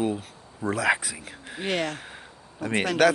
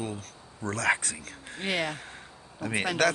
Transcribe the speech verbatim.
relaxing. Yeah. I mean, that